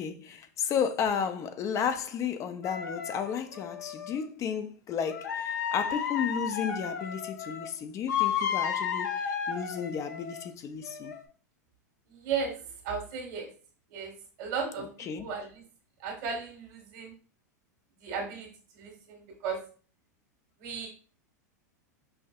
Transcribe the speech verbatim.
Okay. So, um, lastly, on that note, I would like to ask you: do you think, like, are people losing the ability to listen? Do you think people are actually losing the ability to listen? Yes, I'll say yes. Yes, a lot of people Okay. are lis- actually losing the ability to listen because we